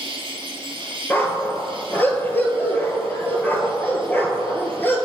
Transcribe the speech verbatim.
(no speech)